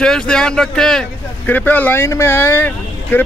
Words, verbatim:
विशेष ध्यान रखें, कृपया लाइन में आए।